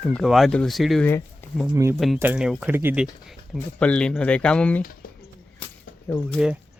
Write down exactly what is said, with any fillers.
કેમ કે વાદળું સીડ્યું છે. મમ્મી બંતરને એવું ખડકી દે કેમ કે પલ્લી ન થાય. કા મમ્મી એવું છે.